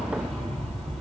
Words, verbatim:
(no speech)